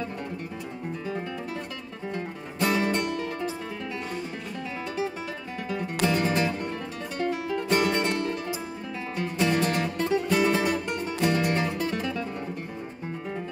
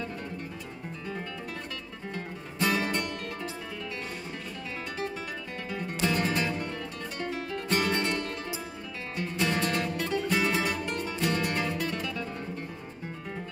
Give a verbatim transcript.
(no speech)